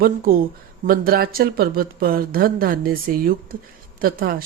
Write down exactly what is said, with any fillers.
one को मंदराचल पर्वत पर धन धान्य से युक्त तथा